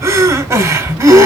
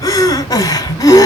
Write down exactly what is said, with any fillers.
(no speech)